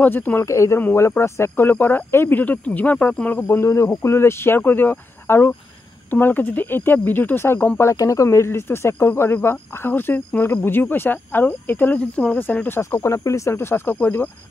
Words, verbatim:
সহজে তোমালোকে এইদৰে মোবাইলৰ পৰা চেক কৰিব পাৰা এই ভিডিওটো যিমান পাৰা তোমালোকে বন্ধু বন্ধু সকলোলৈ শ্বেয়াৰ কৰি দিও আৰু তোমালোকে যদি এতিয়া ভিডিওটো চাই গম পালা কেনেকৈ মেৰিট লিষ্টটো চেক কৰিব পাৰিবা আশা কৰিছো তোমালোকে বুজিও পাইছা আৰু এতিয়ালৈ যদি তোমালোকে চেনেলটো সাবস্ক্ৰাইব কৰা প্লিজ চেনেলটো সাবস্ক্ৰাইব কৰি দিবা